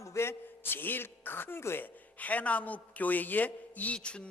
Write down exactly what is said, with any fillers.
해남읍의 제일 큰 교회 해남읍 교회의 이준